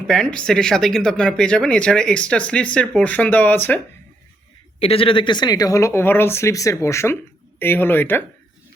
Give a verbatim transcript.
Pant সেটির সাথে কিন্তু আপনারা পেয়ে যাবেন। এছাড়া এক্সট্রা স্লিভসের পোর্শন দেওয়া আছে। এটা যেটা দেখতেছেন এটা হলো ওভারঅল স্লিভসের পোর্শন, এই হলো এটা।